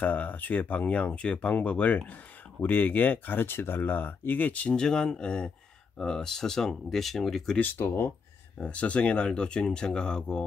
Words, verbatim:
아, 주의 방향, 주의 방법을 우리에게 가르쳐 달라. 이게 진정한 에, 어, 서성 대신 우리 그리스도 어, 서성의 날도 주님 생각하고